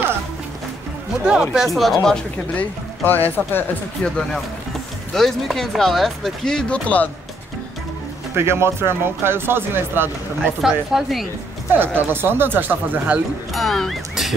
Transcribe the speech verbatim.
Mudei uma peça lá de baixo que eu quebrei. Ó, essa, essa aqui, ó, do anel. dois mil e quinhentos reais, essa daqui e do outro lado. Peguei a moto do seu irmão, caiu sozinho na estrada. A moto so, sozinho? É, eu tava só andando, você acha que tá fazendo rally? Ah.